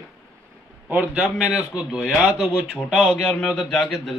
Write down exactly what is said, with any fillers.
और जब मैंने उसको धोया तो वो छोटा हो गया और मैं उधर जाके